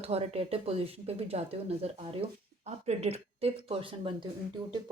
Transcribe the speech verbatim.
Authoritative position पे भी जाते हुए नज़र आ रहे हो। आप प्रेडिक्टिव पर्सन बनते हो, इंट्यूटिव